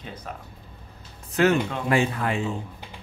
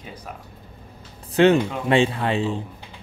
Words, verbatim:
เค สาม ซึ่งในไทย